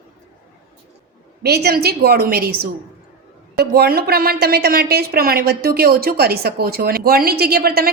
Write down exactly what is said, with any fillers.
બે ચમચી ગોળ ઉમેરીશું. તો ગોળનું પ્રમાણ તમે તમારા ટેસ્ટ પ્રમાણે વધતું કે ઓછું કરી શકો છો. અને ગોળની જગ્યા પર તમે